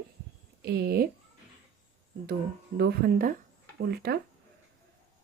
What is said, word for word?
एक दो दो फंदा उल्टा